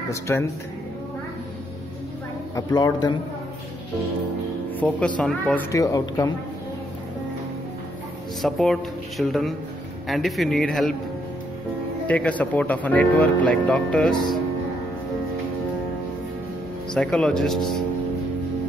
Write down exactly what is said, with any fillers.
the strength, applaud them, focus on positive outcome, support children, and if you need help, take a support of a network like doctors, psychologists,